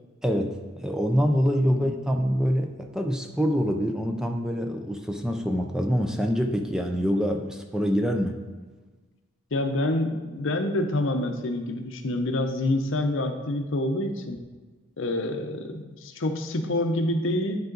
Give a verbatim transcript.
Evet, e, ondan dolayı yogayı tam böyle, ya tabii spor da olabilir. Onu tam böyle ustasına sormak lazım ama sence peki yani yoga bir spora girer mi? Ya ben ben de tamamen senin gibi düşünüyorum. Biraz zihinsel bir aktivite olduğu için e, çok spor gibi değil.